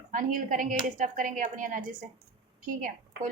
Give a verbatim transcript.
अनहील करेंगे, डिस्टर्ब करेंगे अपनी एनर्जी से, ठीक है। कोई